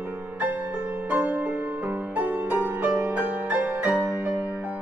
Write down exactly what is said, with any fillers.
(no speech)